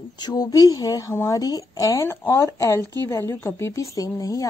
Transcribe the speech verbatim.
जो भी है हमारी एन और एल की वैल्यू कभी भी सेम नहीं